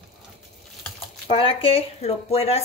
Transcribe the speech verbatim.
para que lo puedas